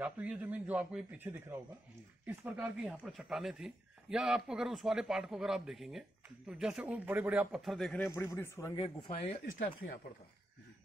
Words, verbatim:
या तो ये जमीन जो आपको ये पीछे दिख रहा होगा, इस प्रकार की यहाँ पर चट्टाने थी, या आपको अगर उस वाले पार्ट को अगर आप देखेंगे तो जैसे वो बड़े बड़े आप पत्थर देख रहे हैं, बड़ी बड़ी सुरंगें, गुफाएं, इस टाइप से यहाँ पर था।